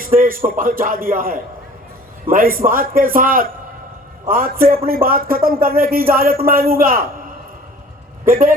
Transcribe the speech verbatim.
इस देश को पहुंचा दिया है। मैं इस बात के साथ आज से अपनी बात खत्म करने की इजाजत मांगूंगा कि